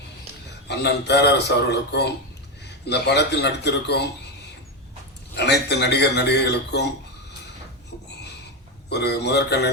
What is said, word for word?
அண்ணன் பேரரசு அவர்களுக்கும் இந்த படத்தில் நடித்திருக்கும் அனைத்து நடிகர் நடிகைகளுக்கும் ஒரு முதற்கண்